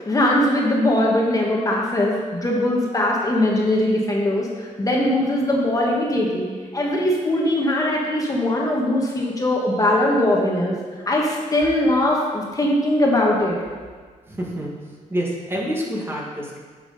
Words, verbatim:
runs with the ball but never passes, dribbles past imaginary defenders, then loses the ball immediately. Every school team had at least one of those future Ballon d'Or winners. I still laugh thinking about it. Yes, every school had this.